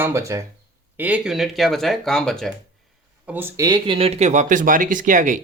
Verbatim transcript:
काम बचा है, एक यूनिट क्या बचा है, काम बचा है। अब उस एक यूनिट के वापस बारी किसकी आ गई,